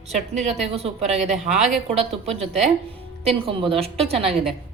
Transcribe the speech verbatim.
ಚಟ್ನಿ ಜೊತೆಗೂ ಸೂಪರಾಗಿದೆ, ಹಾಗೆ ಕೂಡ ತುಪ್ಪದ ಜೊತೆ ತಿನ್ಕೊಬೋದು, ಅಷ್ಟು ಚೆನ್ನಾಗಿದೆ.